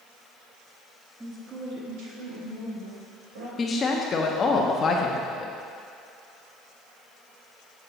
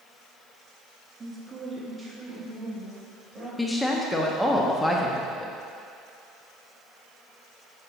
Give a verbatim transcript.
He's good and true and loyal. He shan't go at all if I can help it.